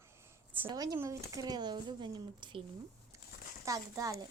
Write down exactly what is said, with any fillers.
Сьогодні ми відкрили улюблені мультфільми. Так, далі.